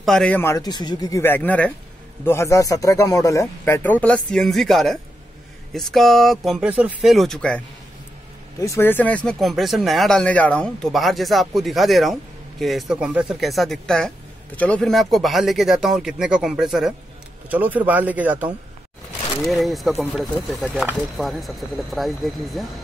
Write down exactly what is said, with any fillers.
पा रहे हैं मारुति सुजुकी की वैगनर है, दो हज़ार सत्रह का मॉडल है, पेट्रोल प्लस सीएनजी कार है। इसका कंप्रेसर फेल हो चुका है, तो इस वजह से मैं इसमें कंप्रेसर नया डालने जा रहा हूं। तो बाहर जैसा आपको दिखा दे रहा हूं कि इसका कंप्रेसर कैसा दिखता है। तो चलो फिर मैं आपको बाहर लेके जाता हूं और कितने का कंप्रेसर है, तो चलो फिर बाहर लेके जाता हूं। ये रही इसका कंप्रेसर, जैसा कि आप देख पा रहे हैं। सबसे पहले प्राइस देख लीजिए।